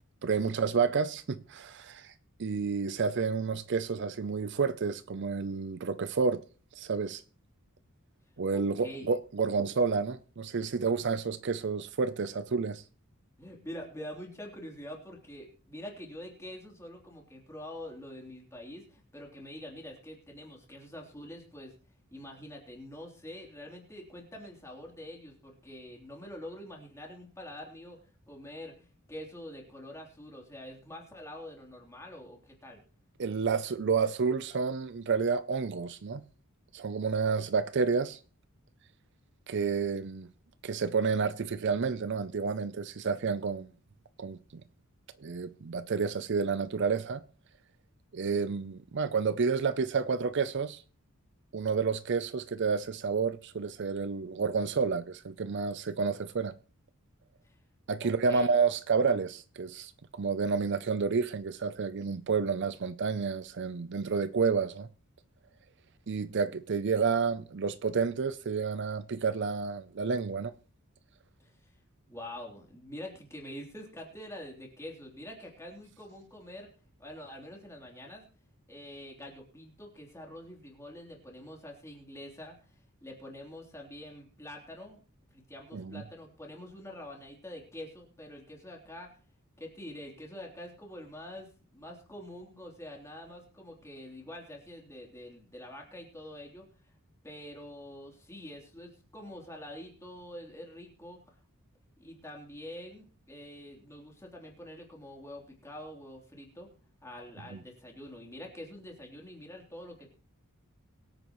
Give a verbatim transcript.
porque hay muchas vacas y se hacen unos quesos así muy fuertes como el Roquefort, ¿sabes? O el Ok. go- go- gorgonzola, ¿no? No sé si te gustan esos quesos fuertes, azules. Mira, me da mucha curiosidad porque mira que yo de queso solo como que he probado lo de mi país, pero que me digan, mira, es que tenemos quesos azules, pues imagínate, no sé, realmente cuéntame el sabor de ellos porque no me lo logro imaginar en un paladar mío comer queso de color azul, o sea, ¿es más salado de lo normal o, o qué tal? El azu- lo azul son en realidad hongos, ¿no? Son como unas bacterias que, que se ponen artificialmente, ¿no? Antiguamente sí se hacían con, con, eh, bacterias así de la naturaleza. Eh, bueno, cuando pides la pizza a cuatro quesos, uno de los quesos que te da ese sabor suele ser el gorgonzola, que es el que más se conoce fuera. Aquí lo Ok, llamamos cabrales, que es como denominación de origen que se hace aquí en un pueblo, en las montañas, en- dentro de cuevas, ¿no? Y te, te llega, los potentes te llegan a picar la, la lengua, ¿no? wow, mira que, que me dices cátedra de, de quesos. Mira que acá es muy común comer, bueno, al menos en las mañanas, eh, gallo pinto, que es arroz y frijoles, le ponemos salsa inglesa, le ponemos también plátano, friteamos Ujú. plátano, ponemos una rabanadita de queso, pero el queso de acá, ¿qué te diré? El queso de acá es como el más, más común, o sea, nada más como que igual se hace de, de, de la vaca y todo ello, pero sí, es, es como saladito, es, es rico. Y también eh, nos gusta también ponerle como huevo picado, huevo frito al, al Ujú. desayuno. Y mira que es un desayuno y mira todo lo que